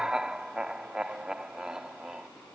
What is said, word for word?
(no speech)